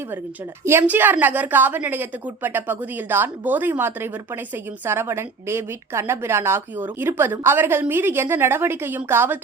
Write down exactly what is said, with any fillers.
வருகின்றனர். எம்ஜிஆர் நகர் காவல் நிலையத்துக்கு உட்பட்ட பகுதியில்தான் போதை மாத்திரை விற்பனை செய்யும் சரவணன், டேவிட், கண்ணபிரான் ஆகியோரும் இருப்பதும் அவர்கள் மீது எந்த நடவடிக்கையும் காவல்